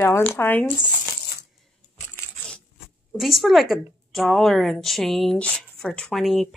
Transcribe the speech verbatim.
Valentine's. These were like a dollar and change for twenty